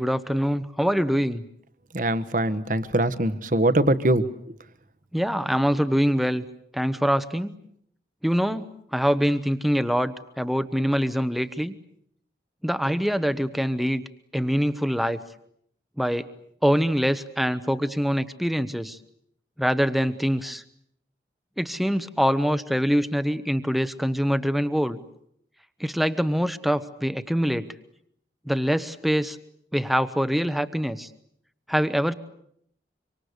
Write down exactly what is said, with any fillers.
Good afternoon. How are you doing? Yeah, I'm fine. Thanks for asking. So, what about you? Yeah, I'm also doing well. Thanks for asking. You know, I have been thinking a lot about minimalism lately. The idea that you can lead a meaningful life by owning less and focusing on experiences rather than things. It seems almost revolutionary in today's consumer driven world. It's like the more stuff we accumulate, the less space we have for real happiness. Have you ever